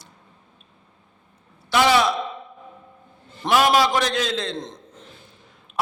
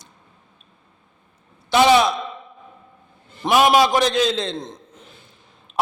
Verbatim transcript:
তারা মা মা করে গেলেন।